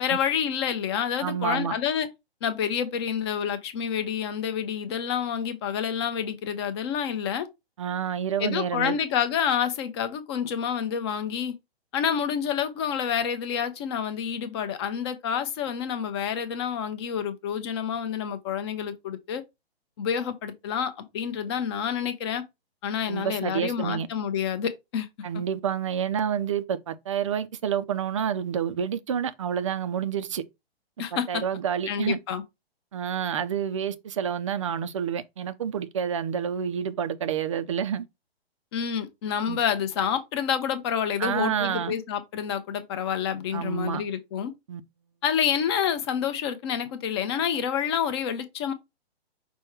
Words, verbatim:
வேற ம். வழி இல்ல இல்லையா? அதாவது குழந் ஆமாமா. அதாவது நான் பெரிய பெரிய இந்த லக்ஷ்மி வெடி, அந்த வெடி இதெல்லாம் வாங்கி பகலெல்லாம் வெடிக்கிறது அதெல்லாம் இல்ல. ஆ இரவு ஏதோ நேரங்கள். குழந்தைக்காக, ஆசைக்காக கொஞ்சமா வந்து வாங்கி, ஆனா முடிஞ்ச அளவுக்கு அவங்கள வேற எதுலயாச்சும் நான் வந்து ஈடுபாடு அந்த காச வந்து நம்ம வேற எதனா வாங்கி ஒரு பிரயோஜனமா வந்து நம்ம குழந்தைங்களுக்கு குடுத்து உபயோகப்படுத்தலாம் அப்டின்றது தான் நான் நெனைக்கிறேன். ஆனா ரொம்ப என்னால சரியா எல்லாரையும் சொன்னீங்க. மாத்த முடியாது. கண்டிப்பாங்க. ஏன்னா வந்து இப்ப பத்தாயிரம் ரூபாய்க்கு செலவு பண்ணோம்னா, அது இந்த வெடிச்சோனே அவ்வளோதாங்க முடிஞ்சிருச்சு. பத்தாயிரம் ரூபாய் காலி. கண்டிப்பா. ஆ அது வேஸ்ட் செலவுன்னு தான் நானும் சொல்லுவேன். எனக்கும் பிடிக்காது. அந்த அளவு ஈடுபாடு கிடையாது அதுல. ம். நம்ப ம். அது சாப்ட்டுருந்தா கூட பரவால்ல. ஏதோ ஹோட்டலுக்கு ஆ. போய் சாப்ட்டுருந்தா கூட பரவால்ல அப்டின்ற ஆமா. மாதிரி இருக்கும். ம். அதுல என்ன சந்தோஷம் இருக்குன்னு எனக்கும் தெரியல. என்னன்னா இரவெல்லாம் ஒரே வெளிச்சம்